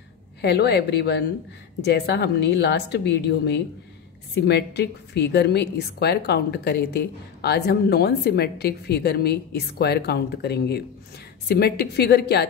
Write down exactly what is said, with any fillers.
Hello everyone, जैसा हमने last video में सिमेट्रिक फिगर में स्क्वायर काउंट करे थे, आज हम नॉन सिमेट्रिक फिगर में स्क्वायर काउंट करेंगे। सिमेट्रिक फिगर क्या